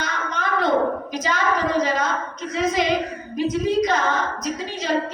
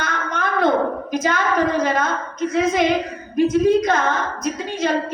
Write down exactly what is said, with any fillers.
मान लो विचार करो जरा कि जैसे बिजली का जितनी जलती